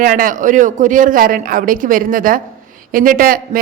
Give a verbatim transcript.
ാണ് ഒരു കൊറിയറുകാരൻ അവിടേക്ക് വരുന്നത്. എന്നിട്ട്